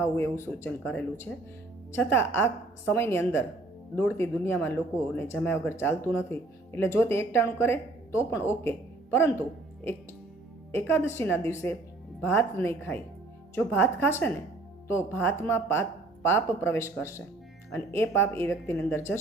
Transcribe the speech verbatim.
આવું એવું સૂચન કરેલું છે. છતાં આ સમયની અંદર દોડતી દુનિયામાં લોકોને જમ્યા વગર ચાલતું નથી. એટલે જો તે એકટાણું કરે તો પણ ઓકે, પરંતુ એક એકાદશીના દિવસે ભાત નહીં ખાય. જો ભાત ખાશે ને તો ભાતમાં પાપ પાપ પ્રવેશ કરશે અને એ પાપ એ વ્યક્તિની અંદર જશે.